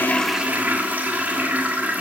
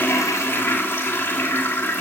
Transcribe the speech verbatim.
(no speech)